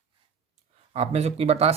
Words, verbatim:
आप में से कोई बता